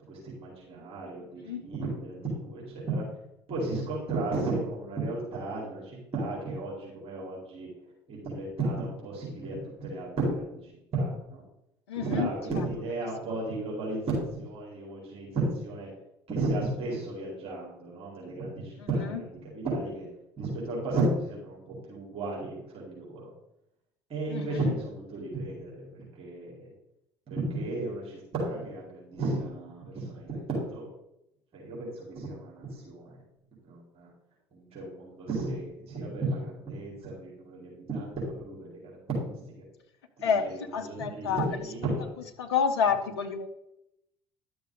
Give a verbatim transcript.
questo immaginario dei film, delle tivù, eccetera, poi si scontrasse con una realtà di una città che oggi come oggi è diventata un po' simile a tutte le altre grandi città, no? Questa, mm-hmm, questa certo, idea un po' di globalizzazione, di omogeneizzazione che si ha spesso viaggiando, no? Nelle grandi città, nelle mm-hmm. grandi capitali, che rispetto al passato si sembrano un po' più uguali fra di loro. E invece mm-hmm. mi sono voluto ricredere perché, perché è una città che ha grandissima personalità. Intanto, cioè io penso che sia una nazione, una, un, cioè un mondo a sé, sia per la grandezza, per il numero di abitanti, ma proprio per le caratteristiche. Eh, aspetta, rispetto a questa cosa ti voglio